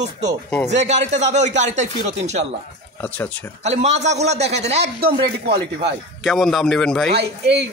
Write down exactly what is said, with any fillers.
যে গাড়িতে যাবে ওই গাড়িতেই ফিরত ইনশাআল্লাহ। আচ্ছা আচ্ছা, খালি মাজাগুলা দেখাই দেন, একদম রেডি কোয়ালিটি ভাই। কেমন দাম নেবেন ভাই? ভাই এই